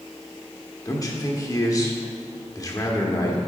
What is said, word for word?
Don't you think he is this rather naive?